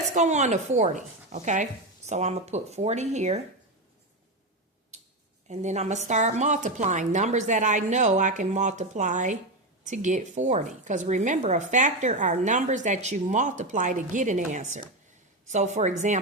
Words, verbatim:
Let's go on to forty, okay? So I'm going to put forty here. And then I'm going to start multiplying. Numbers that I know I can multiply to get forty. Because remember, a factor are numbers that you multiply to get an answer. So for example,